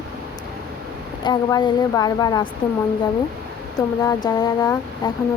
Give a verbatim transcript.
একবার এলে বারবার আসতে মন যাবে। তোমরা যারা যারা এখনও